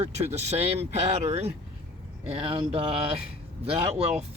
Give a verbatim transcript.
to the same pattern, and uh, that will